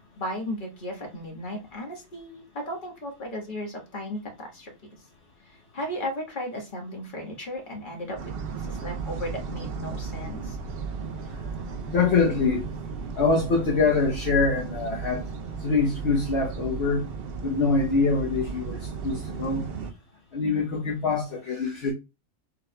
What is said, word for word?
Buying a gift at midnight, honestly, adulting feels like a series of tiny catastrophes. Have you ever tried assembling furniture and ended up with pieces left over that made no sense? Definitely. I once put together a chair and uh, had three screws left over with no idea where they were supposed to go. And even cooking pasta can be tricky.